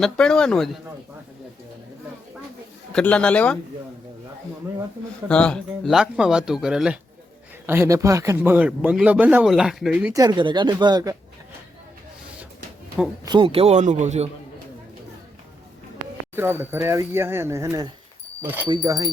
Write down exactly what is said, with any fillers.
નથી પહેરવાનું હજી કેટલા ના લેવા હા લાખમાં વાતું કરે લે એને પાકન બંગલો બનાવો લાખ નો વિચાર કરે કાને પાક શું કેવો અનુભવ છે મિત્રો આપણે ઘરે આવી ગયા હે અને હેને બસ પૂઈ ગયા હે